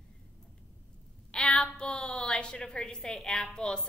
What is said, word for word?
Apple. I should have heard you say apple.